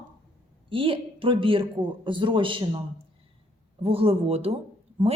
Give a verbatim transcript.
і пробірку з розчином вуглеводу ми